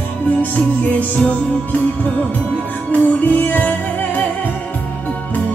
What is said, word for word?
人生的橡皮裤有你的。